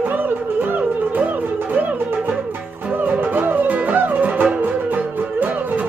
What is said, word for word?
(no speech)